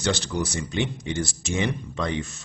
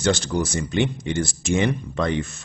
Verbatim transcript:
just go simply, it is ten by